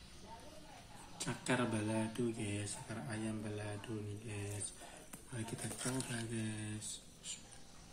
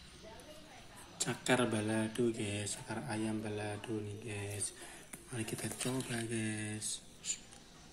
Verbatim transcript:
Cakar balado guys, cakar ayam balado nih guys. Mari kita coba guys.